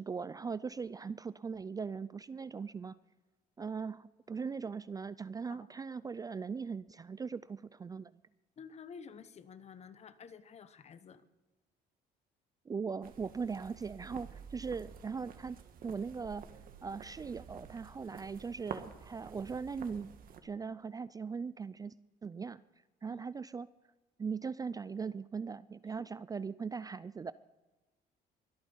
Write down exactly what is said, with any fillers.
多，然后就是很普通的一个人，不是那种什么，呃，不是那种什么长得很好看啊，或者能力很强，就是普普通通的。那他为什么喜欢他呢？他而且他有孩子。我我不了解，然后就是，然后他我那个呃室友，他后来就是他我说那你觉得和他结婚感觉怎么样？然后他就说，你就算找一个离婚的，也不要找个离婚带孩子的。